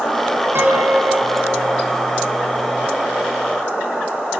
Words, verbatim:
(no speech)